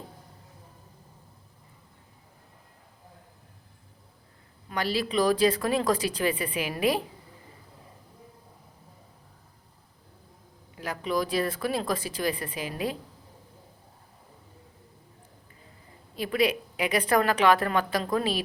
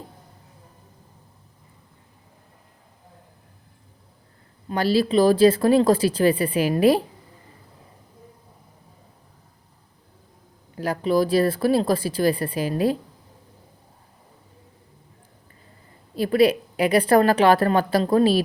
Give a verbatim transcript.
మళ్ళీ క్లోజ్ చేసుకుని ఇంకో స్టిచ్ వేసేసేయండి. ఇలా క్లోజ్ చేసేసుకుని ఇంకో స్టిచ్ వేసేసేయండి. ఇప్పుడు ఎగస్ట్రా ఉన్న క్లాత్ని మొత్తం నీట్